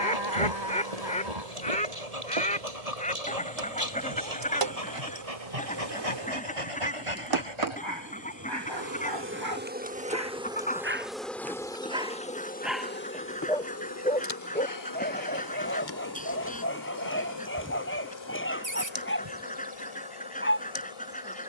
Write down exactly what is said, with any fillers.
(no speech)